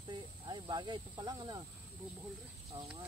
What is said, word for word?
Ay, bagay, ito pa lang, ano? Bubuhol rin. Oo nga.